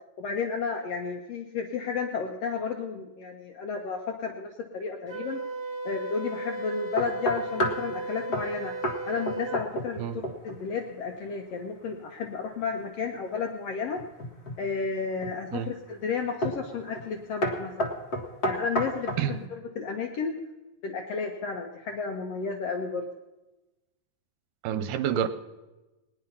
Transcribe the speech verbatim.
وبعدين أنا يعني في في في حاجة أنت قُلتها برضه يعني أنا بافكّر بنفس الطريقة تقريبًا، آآ بتقول لي باحب البلد دي علشان مثلًا أكلات معيّنة، أنا من الناس على فكرة اللي إمم. بتربط البلاد بأكلات، يعني ممكن أحب أروح م مكان أو بلد معيّنة آآ أسافر إمم. إسكندرية مخصوص عشان أكلة سمك مثلًا، يعني أنا من الناس اللي بتحب تربط الأماكن بالأكلات فعلًا، دي حاجة مميزة أوي برضه. أنا بتحبي تجر